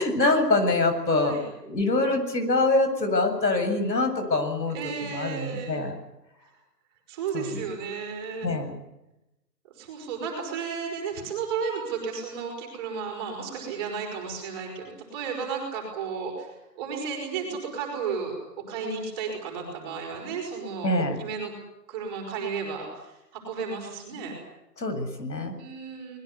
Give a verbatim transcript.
なんかね、やっぱ、はい。色々違うやつがあったらいいなとか思う時もあるのええ。で。そういうそうですよね。ね。そうそう、なんかそれでね、普通のドライブの時はそんな大きい車は、まあ、もしかしたらいらないかもしれないけど、例えばなんかこう、お店にね、ちょっと家具を買いに行きたいとかなった場合はね、その大ええ。きめの車借りれば運べますしね。そうですね。うーん。